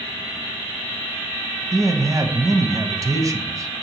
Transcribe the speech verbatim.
It had many habitations.